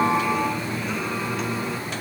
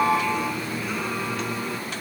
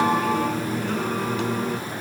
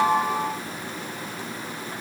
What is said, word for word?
(no speech)